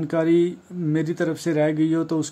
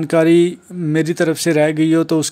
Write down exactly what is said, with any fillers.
जानकारी मेरी तरफ से रह गई हो तो